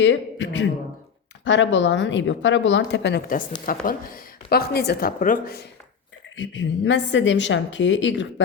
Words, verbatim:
parabolanın evi, parabolanın təpə nöqtəsini tapın. Bax, necə tapırıq? Mən sizə demişəm ki, y